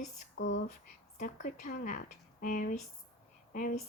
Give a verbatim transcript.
Scove stuck her tongue out. Mary, Mary